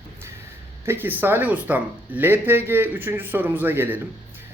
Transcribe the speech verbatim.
Peki Salih Ustam, L P G üçüncü sorumuza gelelim.